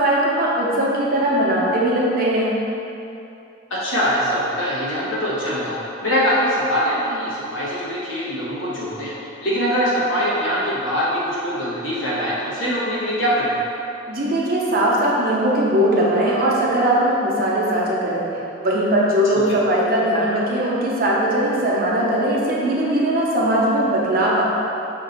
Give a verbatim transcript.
पर्व का उत्सव की तरह मनाते भी लगते हैं। अच्छा, ऐसा होता है। ये जानकर तो अच्छा लगा। मेरा एक आखिरी सवाल है कि सफाई से जुड़े खेल लोगों को जोड़ते हैं, लेकिन अगर सफाई अभियान के बाद भी कुछ लोग गंदगी फैलाएं, तो उसे रोकने के लिए क्या करें? जी देखिए, साफ साफ नियमों के बोर्ड लगाएं और सकारात्मक मिसालें साझा करें। वहीं पर जो लोग ठीक है। सफाई का ध्यान रखें उनकी सार्वजनिक सराहना करें। इससे धीरे धीरे ना समाज में बदलाव